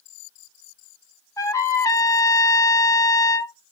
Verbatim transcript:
(no speech)